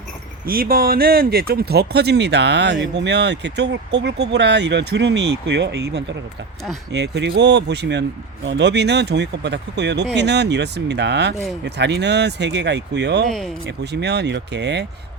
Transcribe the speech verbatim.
이 번은 이제 좀 더 커집니다. 네. 보면 이렇게 쪼블, 꼬불꼬불한 이런 주름이 있고요. 이 번 떨어졌다. 아. 예, 그리고 보시면 어, 너비는 종이컵보다 크고요. 높이는 네. 이렇습니다. 네. 다리는 세 개가 있고요. 네. 예, 보시면 이렇게